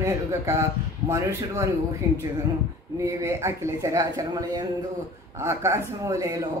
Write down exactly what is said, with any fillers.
ఎరుగక మనుషుడు అని ఊహించుదును. నీవే అఖిల చరాచరముల యందు ఆకాశము లేలో